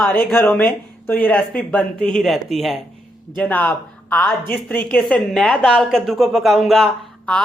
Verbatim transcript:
हमारे घरों में तो ये रेसिपी बनती ही रहती है। जनाब आज जिस तरीके से मैं दाल कद्दू को पकाऊंगा